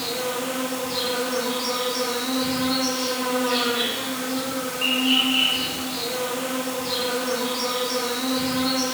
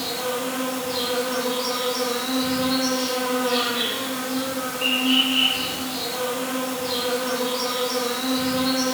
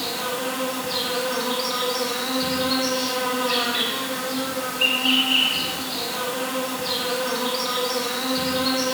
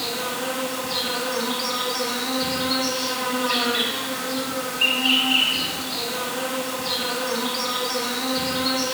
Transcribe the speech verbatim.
(no speech)